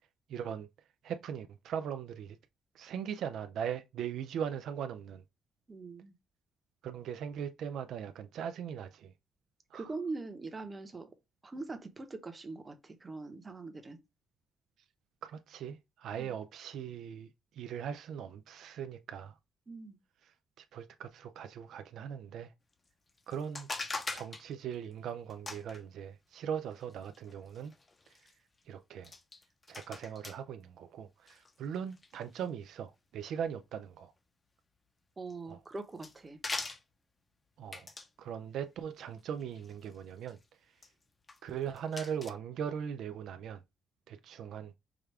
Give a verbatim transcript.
이런 해프닝, 프로블럼들이 생기잖아. 나의, 내 의지와는 상관없는 음. 그런 게 생길 때마다 약간 짜증이 나지. 그거는 일하면서 항상 디폴트 값인 것 같아. 그런 상황들은. 그렇지. 아예 음. 없이 일을 할 수는 없으니까 음. 디폴트 값으로 가지고 가긴 하는데 그런 정치질 인간관계가 이제 싫어져서 나 같은 경우는 이렇게 작가 생활을 하고 있는 거고 물론 단점이 있어. 내 시간이 없다는 거. 어, 어, 그럴 것 같아. 어. 그런데 또 장점이 있는 게 뭐냐면 글 하나를 완결을 내고 나면 대충 한